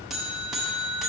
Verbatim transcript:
(no speech)